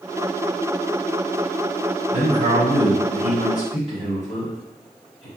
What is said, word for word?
Then Carl knew that he might speak to him of